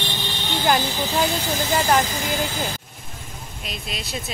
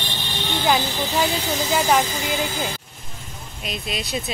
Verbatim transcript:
কি জানি কোথায় যে চলে যায় দাঁড় করিয়ে রেখে। এই যে এসেছে